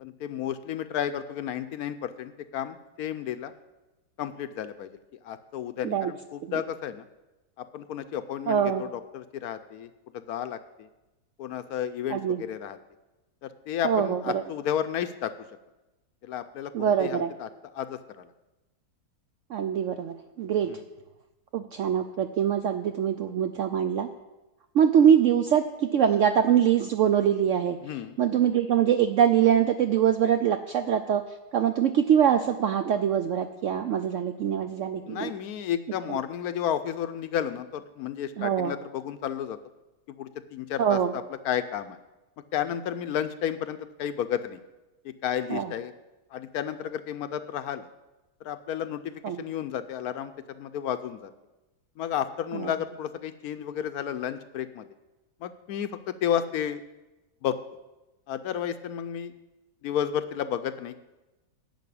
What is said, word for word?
पण ते मोस्टली मी ट्राय करतो की नाईंटी नाईन पर्सेंट ते काम सेम डेला कंप्लीट झालं पाहिजे, की आजचं उद्या नाही. कारण दॅट्स खूपदा कसं आहे ना, आपण कोणाची अपॉइंटमेंट घेतो, हो, डॉक्टरची राहते, कुठं जावं लागते, कोणाचं इव्हेंट्स वगैरे अगदीच. राहते. तर ते हो, आपण हो, आजचं बरोबर. उद्यावर नाहीच टाकू शकत. त्याला आपल्याला कोणतंही बरोबर आहे. हलतं आजचं आजच करावं लागतं. अगदी बरोबर आहे. ग्रेट. हं. खूप छान. अप्रतिमच अगदी तुम्ही तो मुद्दा मांडला. मग तुम्ही दिवसात किती वेळा म्हणजे आता आपण लिस्ट बनवलेली आहे. हं. मग तुम्ही दिवसा म्हणजे एकदा लिहिल्यानंतर ते दिवसभरात लक्षात राहतं का मग तुम्ही किती वेळा असं पाहता दिवसभरात, की हां, माझं झालं की नाही, माझं झालं की नाही, नाही? मी एकदा असं. मॉर्निंगला जेव्हा ऑफिसवरून निघालो ना, तर म्हणजे हो, स्टार्टिंगला तर बघून चाललो जातो, की पुढच्या तीन चार हो. तासचं आपलं काय काम आहे. मग त्यानंतर मी लंच टाईमपर्यंत काही बघत नाही, की काय लिस्ट हां, आहे. आणि त्यानंतर अगर काही मदत राहिली, तर आपल्याला हो. नोटिफिकेशन येऊन जाते, अलार्म त्याच्यामध्ये वाजून जाते. मग आफ्टरनूनला अगर बरोबर. थोडंसं काही चेंज वगैरे झालं लंच ब्रेकमध्ये, मग मी फक्त तेव्हाच ते बघतो. अदरवाईज तर मग मी दिवसभर तिला बघत नाही.